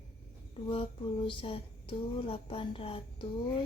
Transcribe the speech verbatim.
dua puluh satu ribu delapan ratus